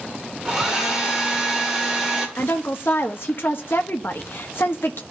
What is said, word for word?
And Uncle Silas, he trusts everybody, sends the